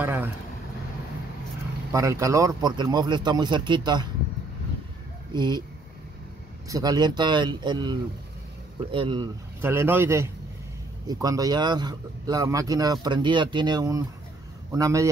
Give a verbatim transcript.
para, para el calor, porque el mofle está muy cerquita y se calienta el, el, el solenoide, y cuando ya la máquina prendida tiene un, una media